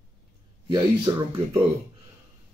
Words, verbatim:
Y ahí se rompió todo.